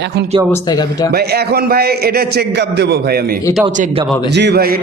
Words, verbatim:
এখন কি অবস্থায় গাভিটা ভাই? এখন ভাই এটা চেক গাব দেবো ভাই আমি। এটাও চেক গাব হবে? জি ভাই।